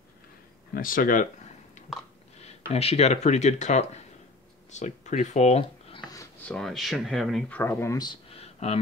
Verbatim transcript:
And I still got, I actually got a pretty good cup. It's like pretty full, so I shouldn't have any problems. Um,